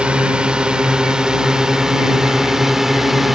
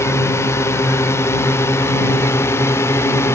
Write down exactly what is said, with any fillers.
(no speech)